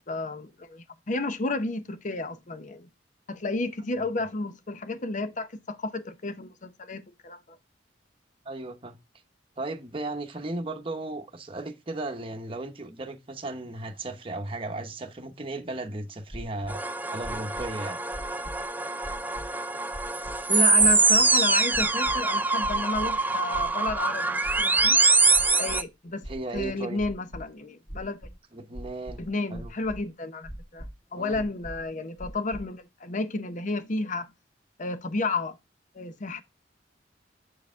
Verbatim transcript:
آه، يعني هي مشهورة بيه تركيا أصلا يعني. هتلاقيه كتير قوي بقى في المس... في الحاجات اللي هي بتعكس الثقافة التركية في المسلسلات والكلام ده. ايوه فاهم. طيب يعني خليني برضو اسالك كده، يعني لو انت قدامك مثلا هتسافري او حاجه او عايز تسافري، ممكن ايه البلد اللي تسافريها؟ بلد اوروبيه يعني. لا انا بصراحة لو عايزة اسافر انا حابة ان انا اروح آه، بلد عربي مثلا. آه، بس هي ايه آه، طيب؟ لبنان مثلا، يعني بلد لبنان لبنان حلو. حلوة جدا على فكرة. امم. أولا آه، يعني تعتبر من الأماكن اللي هي فيها آه، طبيعة آه،